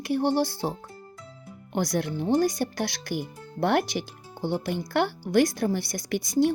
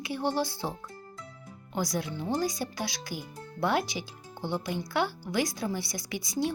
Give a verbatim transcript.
голосок. Озирнулися пташки, бачать, коло пенька вистромився з-під снігу